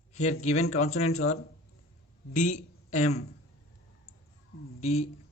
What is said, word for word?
Here given consonants are D, M, D,